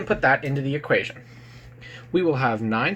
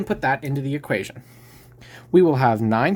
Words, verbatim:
Put that into the equation. We will have nine